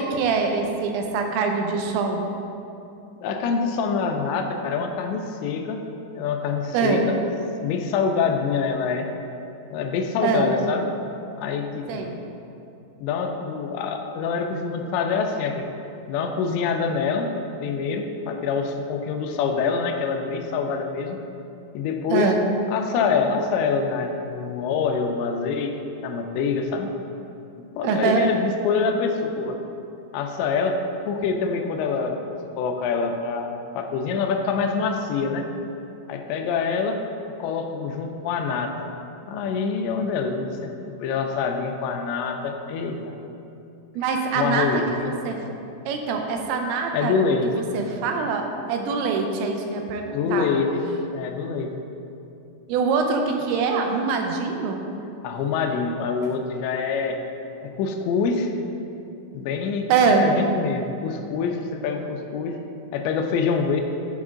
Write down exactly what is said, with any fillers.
O que é esse, essa carne de sol? A carne de sol na nata, cara, é uma carne seca. É uma carne seca, é. bem salgadinha ela é. Ela é bem salgada, é. sabe? Aí, tipo, Sim. dá uma, a galera costuma fazer assim, é, dá uma cozinhada nela primeiro, para tirar um pouquinho do sal dela, né? Que ela é bem salgada mesmo. E depois é. assar ela, assar ela né, no óleo, no azeite, na manteiga, sabe? Uhum. Aí é de escolha da pessoa. Assar ela, porque também quando ela você coloca ela para cozinhar, ela vai ficar mais macia, né? Aí pega ela e coloca junto com a nata. Aí é uma delícia. Depois ela assadinha com a nata. Eita. Mas a nata que você... Então, essa nata é do leite. que você fala é do leite, é isso que eu ia perguntar. Do leite, é do leite. E o outro o que que é? Arrumadinho? Arrumadinho, mas o outro já é, é cuscuz, bem é. mesmo. Cuscuz, você pega o cuscuz, aí pega feijão verde.